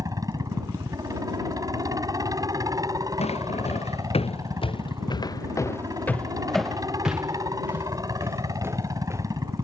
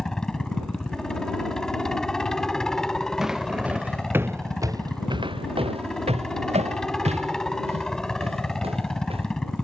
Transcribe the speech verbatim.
(no speech)